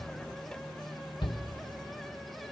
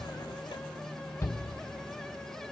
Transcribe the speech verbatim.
(no speech)